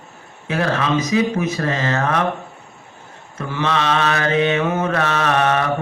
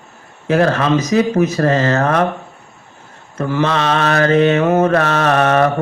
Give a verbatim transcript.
अगर हमसे पूछ रहे हैं आप तो मारे राहु